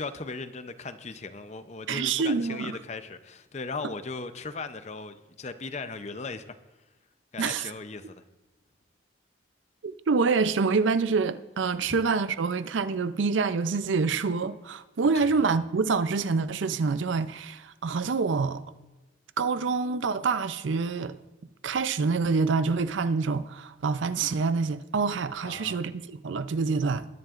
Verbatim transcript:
要特别认真的看剧情，我我就是不敢轻易的开始。对，然后我就吃饭的时候在 B 站上云了一下，感觉挺有意思的。我也是，我一般就是呃吃饭的时候会看那个 B 站游戏解说，不过还是蛮古早之前的事情了，就会呃好像我高中到大学开始的那个阶段就会看那种老番茄啊那些，哦，还还确实有点久了这个阶段。